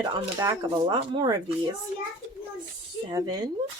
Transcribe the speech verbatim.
on the back of a lot more of these. Seven.